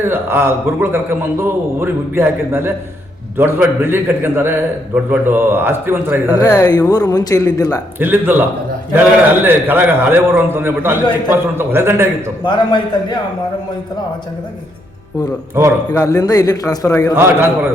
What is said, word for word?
ಆ ಗುರುಗಳು ಕರ್ಕೊಂಬಂದು ಊರಿಗೆ ಹುಗ್ಗಿ ಹಾಕಿದ್ಮೇಲೆ ದೊಡ್ಡ ದೊಡ್ಡ ಬಿಲ್ಡಿಂಗ್ ಕಟ್ಕೊಂತಾರೆ, ದೊಡ್ಡ ದೊಡ್ಡ ಆಸ್ತಿವಂತರಾಗಿದ್ದಾರೆ. ಇವರು ಮುಂಚೆ ಇಲ್ಲಿದ್ದಿಲ್ಲ ಇಲ್ಲಿದ್ದಿಲ್ಲ ಕೆಳಗಡೆ ಅಲ್ಲಿ ಕೆಳಗ ಹಳೆ ಊರು ಅಂತ ಅಂದ್ಬಿಟ್ಟು ಅಲ್ಲಿ ಚಿಕ್ಕಪತ್ರ ಅಂತ ಹೊಳೆದಂಡೆ ಆಗಿತ್ತು. ಊರು ಈಗ ಅಲ್ಲಿಂದ ಇಲ್ಲಿಗೆ ಟ್ರಾನ್ಸ್ಫರ್ ಆಗಿರೋ ಟ್ರಾನ್ಸ್ಫರ್